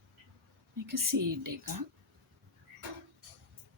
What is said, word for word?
Like a seed, का?